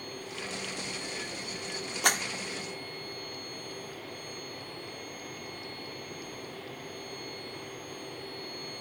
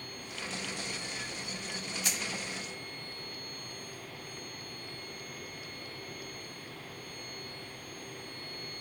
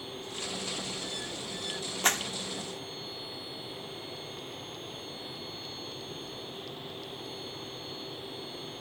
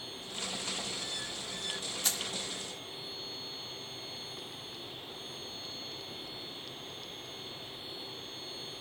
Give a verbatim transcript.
(no speech)